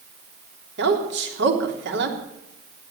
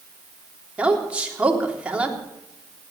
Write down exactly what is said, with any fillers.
Don't choke a fella.